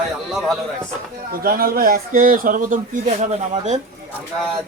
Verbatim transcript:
আল্লাহ ভালো রাখছে। তো জানাল ভাই আজকে সর্বপ্রথম কি দেখাবেন আমাদের? আমরা